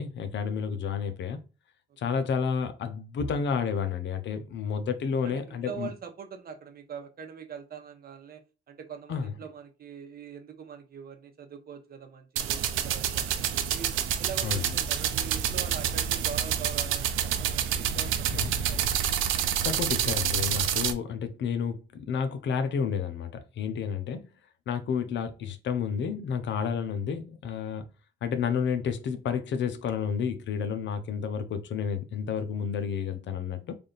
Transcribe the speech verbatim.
అకాడమీలోకి join అయిపోయా. చాలా చాలా అద్భుతంగా ఆడేవాడినండి. అంటే మొదటిలోనే అంటే అంటే ఇంట్లో హ్మ్. వాళ్ళ సపోర్ట్ ఉందా అక్కడ మీకు అకాడమీకెళ్తానంగాల్నే? అంటే ఆ! కొంతమంది ఇంట్లో మనకి ఈ ఎందుకు మనకి ఇవన్నీ చదువుకోవచ్చు కదా! మంచిగా చదువుకుంటారని అని చెప్పి ఇలా కూడా అవును. చెప్తుంటారు. మీ ఇంట్లో వాళ్ళు అకాడమీకి గౌరవ గౌరవాలని చెప్పడం ఇవన్నీ ఇంట్లో వాళ్ళకి సపోర్ట్ ఇచ్చారా? సపోర్ట్ ఇచ్చారండి. నాకు అంటే నేను నాకు క్లారిటీ ఉండేదనమాట. ఏంటి అనంటే, నాకు ఇట్లా ఇష్టం ఉంది. నాకు ఆడాలని ఉంది. ఆహ్, అంటే నన్ను నేను టెస్ట్ పరీక్ష చేసుకోవాలని ఉంది ఈ క్రీడలో. నాకెంత వరకొచ్చు, నేను ఎంతవరకు ముందడుగు ఏయగలుగుతానన్నట్టు.